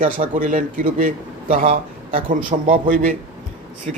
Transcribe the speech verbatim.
আশা করিলেন কিরূপে তাহা এখন সম্ভব হইবে।